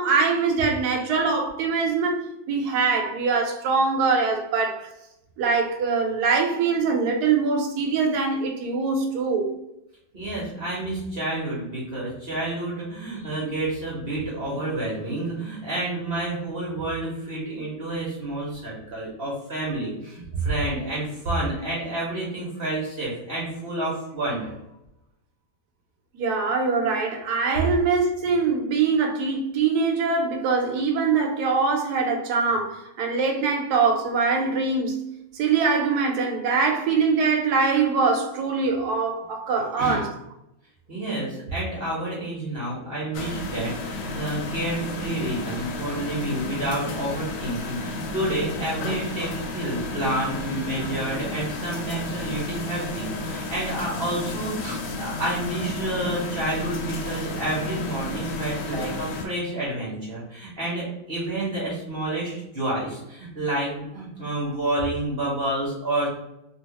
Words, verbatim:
I miss that natural optimism we had. We are stronger, yes, but like uh, life feels a little more serious than it used to. Yes, I miss childhood because childhood uh, gets a bit overwhelming, and my whole world fit into a small circle of family, friend, and fun, and everything felt safe and full of wonder. Yeah, you're right. I'll miss in being a te- teenager because even the chaos had a charm and late night talks, wild dreams, silly arguments, and that feeling that life was truly of ours. Yes, at our age now, I miss that uh, carefree rhythm for living without overthinking. Today, every step feels planned, measured, and sometimes a little hefty. And uh, also, uh, I miss uh, childhood because every morning felt like a fresh adventure, and even the smallest joys, like um, walling bubbles or